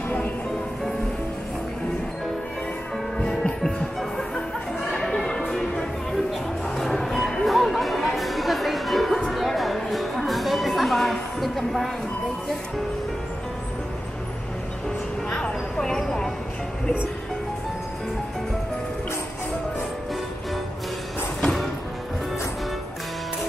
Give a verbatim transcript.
Because they, they put together, uh-huh. they, they combine, they combine, they just. Wow, it's quite like.